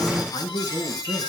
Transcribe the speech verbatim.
I will go get